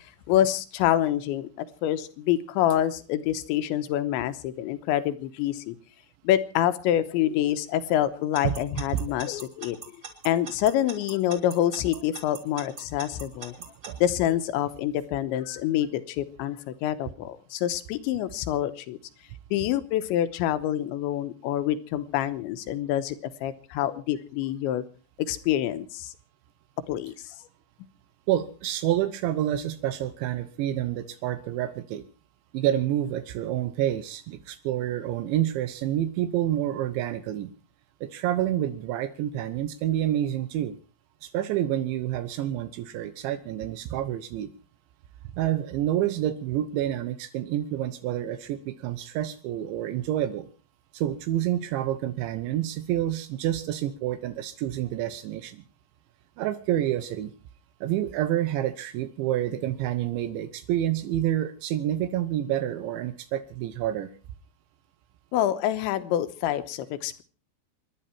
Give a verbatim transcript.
Was challenging at first because the stations were massive and incredibly busy. But after a few days, I felt like I had mastered it. And suddenly, you know, the whole city felt more accessible. The sense of independence made the trip unforgettable. So, speaking of solo trips, do you prefer traveling alone or with companions? And does it affect how deeply your experience a place? Well, solo travel has a special kind of freedom that's hard to replicate. You gotta move at your own pace, explore your own interests, and meet people more organically. But traveling with the right companions can be amazing too, especially when you have someone to share excitement and discoveries with. I've noticed that group dynamics can influence whether a trip becomes stressful or enjoyable. So choosing travel companions feels just as important as choosing the destination. Out of curiosity, have you ever had a trip where the companion made the experience either significantly better or unexpectedly harder? Well, I had both types of experience